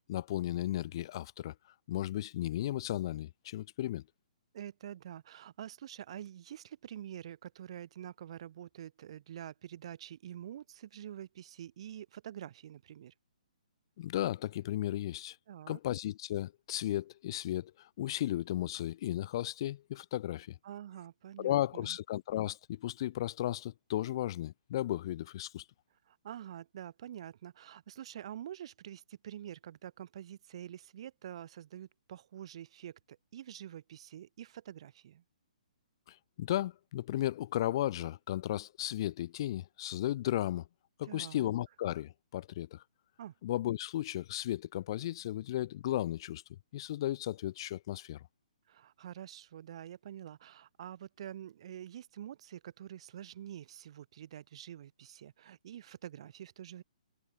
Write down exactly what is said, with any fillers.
наполненная энергией автора, может быть не менее эмоциональной, чем эксперимент. Это да. А слушай, а есть ли примеры, которые одинаково работают э, для передачи эмоций в живописи и фотографии, например? Да, такие примеры есть. Так. Композиция, цвет и свет усиливают эмоции и на холсте, и фотографии. Ага, понятно. Ракурсы, контраст и пустые пространства тоже важны для обоих видов искусства. Ага, да, понятно. А слушай, а можешь привести пример, когда композиция или свет а, создают похожий эффект и в живописи, и в фотографии? Да, например, у Караваджо контраст света и тени создает драму, как у Стива Так. Маккари в портретах. А, В обоих случаях свет и композиция выделяют главное чувство и создают соответствующую атмосферу. хорошо, да, я поняла. А вот эм, э, есть эмоции, которые сложнее всего передать в живописи и в фотографии в то же время.